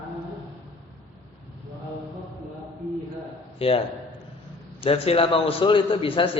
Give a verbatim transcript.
Ya. Dan sila mausul itu bisa